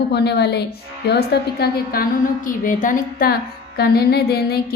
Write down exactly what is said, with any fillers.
होने वाले व्यवस्थापिका के कानूनों की वैधानिकता का निर्णय देने की